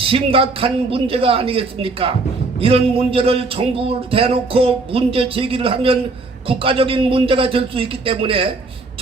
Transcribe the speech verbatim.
심각한 문제가 아니겠습니까? 이런 문제를 정부를 대놓고 문제 제기를 하면 국가적인 문제가 될 수 있기 때문에